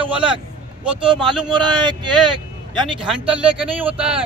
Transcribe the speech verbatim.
वो अलग, वो तो मालूम हो रहा है कि एक यानी हैंडल लेके नहीं होता है।